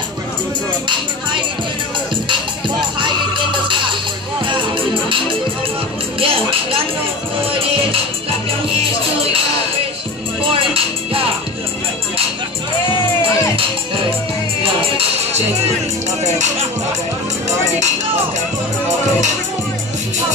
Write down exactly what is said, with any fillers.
Yeah, y'all know who it is. Clap your hands to it, y'all rich. For it, y'all. Hey, hey, yeah. Check it. Okay, okay, okay, okay, okay.